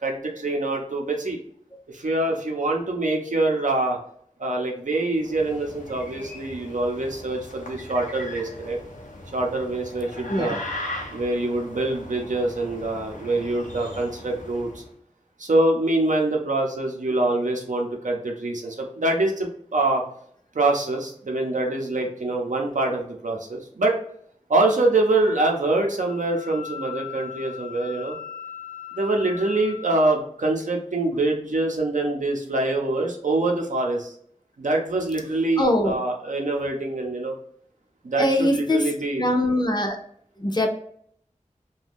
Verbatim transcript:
cut the train or to. But see, if you are, if you want to make your uh, uh, like way easier in the sense, obviously you'll always search for the shorter ways, correct? Shorter ways where should uh, Yeah. where you would build bridges and uh, where you would uh, construct roads. So meanwhile, in the process, you'll always want to cut the trees and stuff. That is the uh, process. I mean, that is like you know one part of the process. But also, there were I've heard somewhere from some other country or somewhere, you know, they were literally uh, constructing bridges and then these flyovers over the forest. That was literally Oh, uh, innovating, and you know uh, that should is literally this be. from uh, Jap?